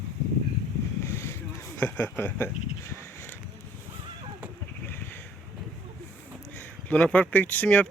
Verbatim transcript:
Luna Park bekçisi mi yaptı?